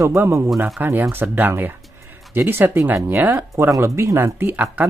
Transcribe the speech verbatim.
Coba menggunakan yang sedang ya. Jadi settingannya kurang lebih nanti akan